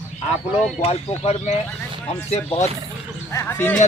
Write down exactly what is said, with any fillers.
आप लोग ग्वालपोखर में हमसे बहुत सीनियर